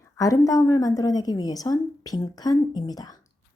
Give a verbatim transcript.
아름다움을 만들어내기 위해선 빈칸입니다.